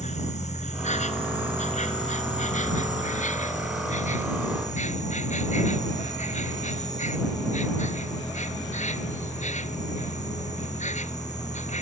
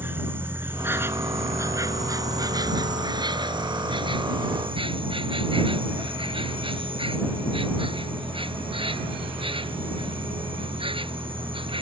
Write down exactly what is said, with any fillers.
(no speech)